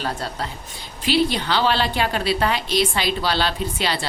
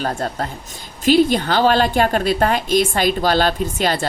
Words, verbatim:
चला जाता है। फिर यहाँ वाला क्या कर देता है, ए साइड वाला फिर से आ जाता है